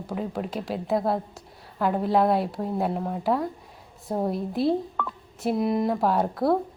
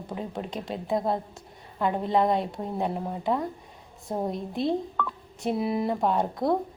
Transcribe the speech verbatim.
ఇప్పుడు ఇప్పటికే పెద్దగా అడవిలాగా అయిపోయిందన్నమాట. సో ఇది చిన్న పార్కు.